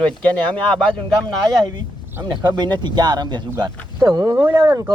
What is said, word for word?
રોજ કે અમે આ બાજુ ગામના આયા આવી અમને ખબર નથી ચાર અંબે સુગાર તો હું હું લેવાનું